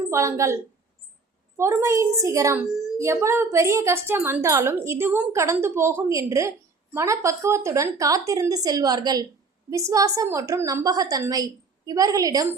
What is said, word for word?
வளங்கள். பொறுமையின் சிகரம். எவ்வளவு பெரிய கஷ்டம் வந்தாலும் இதுவும் கடந்து போகும் என்று மனப்பக்குவத்துடன் காத்திருந்து செல்வார்கள். விசுவாசம் மற்றும் நம்பகத்தன்மை. இவர்களிடம்